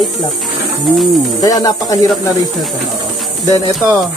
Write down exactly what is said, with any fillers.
Ooh. Kaya napakahirap na race nito. Then ito,